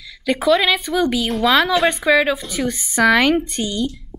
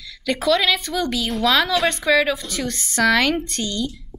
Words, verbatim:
The coordinates will be one over square root of two sine t